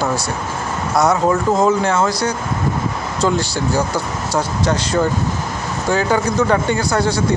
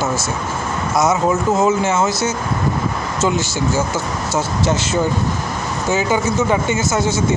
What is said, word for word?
হয়েছে। আর whole to whole নেওয়া হয়েছে চল্লিশ সেন্টি অর্থাৎ চারশো। তো এটার কিন্তু ডার্টিংয়ের সাইজ হচ্ছে